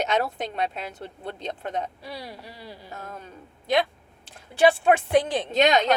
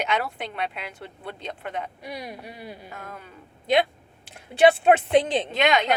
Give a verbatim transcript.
I don't think my parents would, would be up for that. Mm, mm, mm, um, yeah. Just for singing. Yeah, yeah.